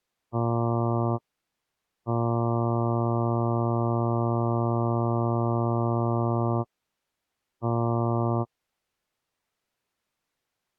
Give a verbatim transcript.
(no speech)